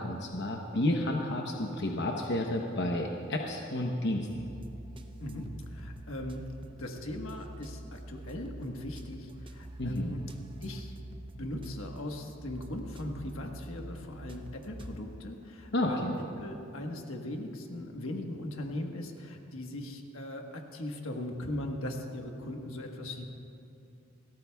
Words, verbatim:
Und zwar, wie handhabst du Privatsphäre bei Apps und Diensten? Mhm. Ähm, das Thema ist aktuell und wichtig. Mhm. Ähm, ich benutze aus dem Grund von Privatsphäre vor allem Apple-Produkte, ah, okay. weil Apple eines der wenigsten, wenigen Unternehmen ist, die sich äh, aktiv darum kümmern, dass ihre Kunden so etwas wie